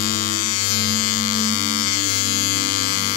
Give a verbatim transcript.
(no speech)